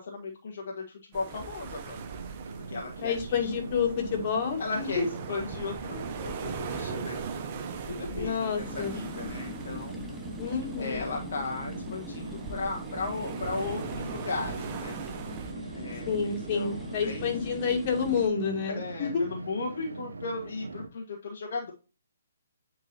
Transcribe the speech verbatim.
relacionamento com um jogador de futebol famoso. Que ela quer expandir pro futebol? Ela quer expandir o Nossa. Então, uhum. ela tá expandindo pra, pra, pra outro lugar. É, sim, então, sim. Tá expandindo aí pelo mundo, né? É, pelo mundo e, por, pelo, e por, por, pelo jogador.